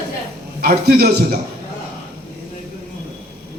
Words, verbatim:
આઠ થી દસ હજાર